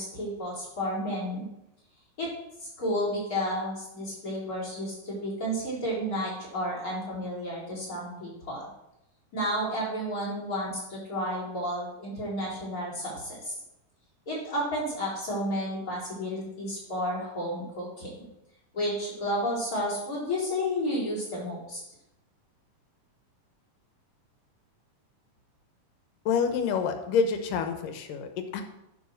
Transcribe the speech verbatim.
tables for men. At school, because these flavors used to be considered niche or unfamiliar to some people. Now everyone wants to try bold international sauces. It opens up so many possibilities for home cooking. Which global sauce would you say you use the most? Well, you know what? Gochujang for sure. It